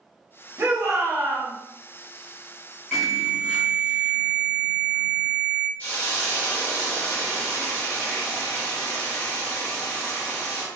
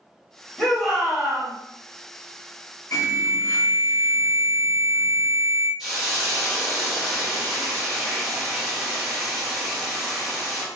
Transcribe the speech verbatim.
(no speech)